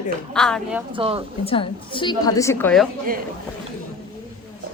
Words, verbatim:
아, 아니요. 저 괜찮아요. 수익 받으실 거예요? 네.